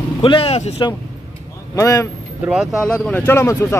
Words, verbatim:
खुले सिस्टम मैं दरवाजा ताला तो चलो मंसूर साहब